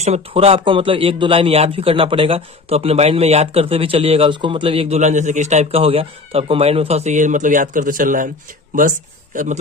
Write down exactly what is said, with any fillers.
में थोड़ा आपको मतलब एक दो लाइन याद भी करना पड़ेगा, तो अपने माइंड में याद करते भी चलिएगा उसको, मतलब एक दो लाइन जैसे कि इस टाइप का हो गया तो आपको माइंड में थोड़ा सा ये मतलब याद करते चलना है बस। मतलब